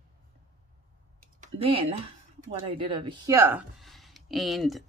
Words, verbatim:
then what I did over here, and